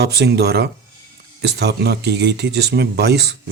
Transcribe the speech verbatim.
प्रताप सिंह द्वारा स्थापना की गई थी, जिसमें बाईस